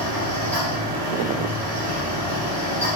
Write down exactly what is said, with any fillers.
(no speech)